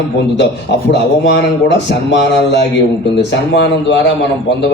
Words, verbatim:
పొందుతాం. అప్పుడు అవమానం కూడా సన్మానంలాగే ఉంటుంది. సన్మానం ద్వారా మనం పొంద